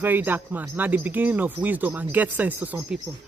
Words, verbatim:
very dark man. Now the beginning of wisdom and get sense to some people.